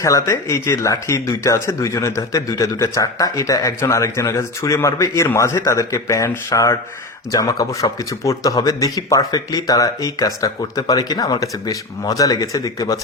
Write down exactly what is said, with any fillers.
খেলাতে এই যে লাঠি দুইটা আছে, দুইজনের হাতে দুইটা দুইটা চারটা, এটা একজন আরেকজনের কাছে ছুঁড়ে মারবে, এর মাঝে তাদেরকে প্যান্ট শার্ট জামা কাপড় সবকিছু পরতে হবে। দেখি পারফেক্টলি তারা এই কাজটা করতে পারে কিনা। আমার কাছে বেশ মজা লেগেছে, দেখতে পাচ্ছেন।